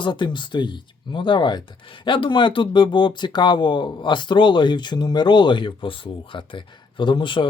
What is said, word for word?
за тим стоїть? Ну давайте. Я думаю, тут би було б цікаво астрологів чи нумерологів послухати. Тому що